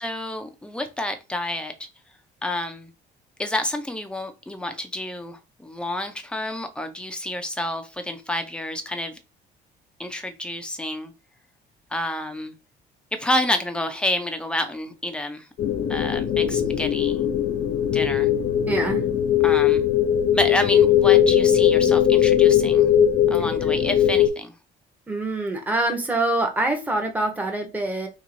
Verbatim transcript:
So with that diet, um, is that something you want you want to do long term, or do you see yourself within five years kind of introducing? Um, you're probably not going to go, "Hey, I'm going to go out and eat a, a big spaghetti dinner." Yeah. Um, but I mean, what do you see yourself introducing along the way, if anything? Mm, um, so I thought about that a bit